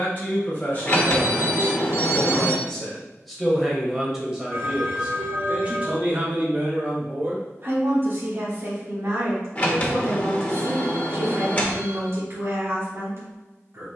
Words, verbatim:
Back to you, Professor O'Brien said, still hanging on to his ideas. Can't you tell me how many men are on board? I want to see them safely married. That's what I want to see. She said that she wanted to her husband.